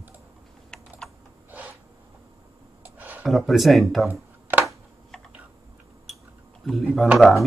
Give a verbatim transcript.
rappresenta i panorami